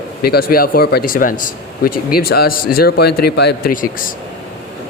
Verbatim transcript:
because we have four participants, which gives us zero point three five three six.